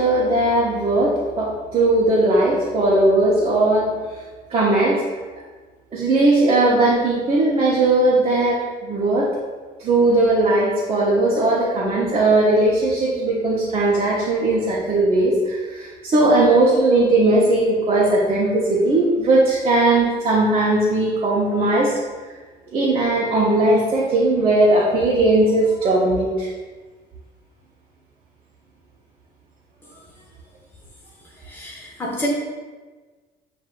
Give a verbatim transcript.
their worth through the likes, followers, or comments. Relation, uh, when people measure their worth through the likes, followers, or the comments, uh, relationships becomes transactional in subtle ways. So emotional intimacy requires authenticity, which can sometimes be compromised in an online setting where appearances dominate. Absolutely.